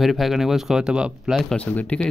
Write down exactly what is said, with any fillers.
Verify करने के बाद उसके बाद तब आप अप्लाई कर सकते हैं। ठीक है।